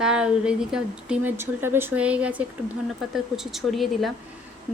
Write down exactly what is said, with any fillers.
তার এদিকে ডিমের ঝোলটা বেশ হয়ে গেছে, একটু ধনেপাতা কুচি ছড়িয়ে দিলাম,